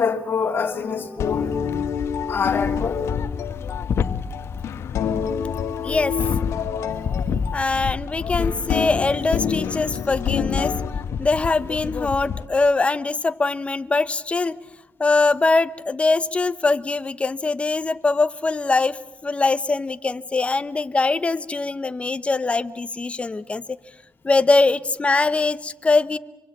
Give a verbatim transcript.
Pro assim in school are at work. Yes, and we can say elders teach us forgiveness. They have been hurt uh, and disappointment, but still, uh, but they still forgive. We can say there is a powerful life lesson. We can say, and they guide us during the major life decision. We can say, whether it's marriage, career